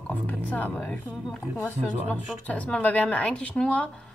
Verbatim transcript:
auf Pizza, aber ich muss mal gucken, was wir uns noch so essen. Weil wir haben ja eigentlich nur